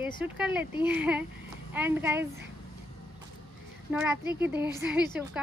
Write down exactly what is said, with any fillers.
ये शूट कर लेती हैं। एंड गाइज नवरात्रि की ढेर सारी शुभकामनाएं।